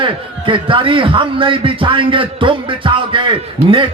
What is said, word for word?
कि दरी हम नहीं बिछाएंगे, तुम बिछाओगे।